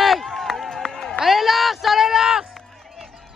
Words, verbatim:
Allez Lars, allez Lars.